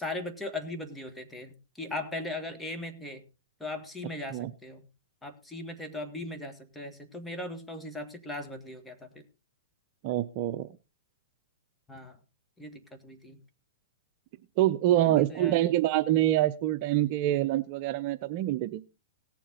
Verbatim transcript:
सारे बच्चे अदली बदली होते थे कि आप पहले अगर ए में थे तो आप सी में जा अच्छा। सकते हो, आप सी में थे तो आप बी में जा सकते हो, ऐसे। तो मेरा और उसका उस हिसाब से क्लास बदली हो गया था फिर। ओहो। हाँ, ये दिक्कत हुई थी। तो बाकी तो स्कूल यार, टाइम के बाद में या स्कूल टाइम के लंच वगैरह में तब नहीं मिलती थी?